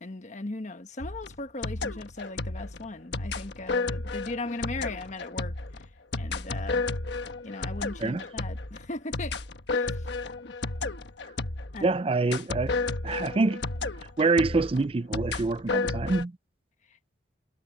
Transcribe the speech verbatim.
And and who knows? Some of those work relationships are like the best one. I think uh, the, the dude I'm gonna marry, I met at work, and uh, you know, I wouldn't change that. Yeah, I, I I think where are you supposed to meet people if you're working all the time?